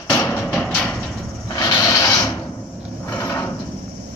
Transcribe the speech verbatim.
(no speech)